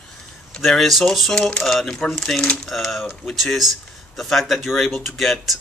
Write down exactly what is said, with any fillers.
There is also uh, an important thing, uh, which is the fact that you're able to get